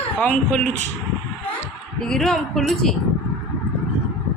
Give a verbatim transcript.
ହଁ ମୁଁ ଖୋଲୁଛି ଟିକେ ରୁହ, ମୁଁ ଖୋଲୁଛି।